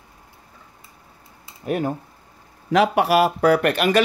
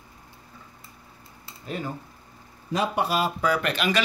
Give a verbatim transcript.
Ayun, oh. Napaka-perfect. Ang galing.